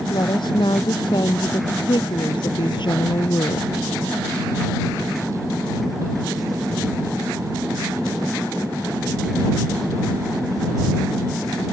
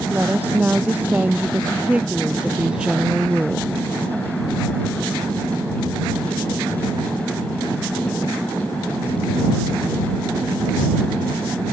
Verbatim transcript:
Let us now descend to the particulars of these general rules.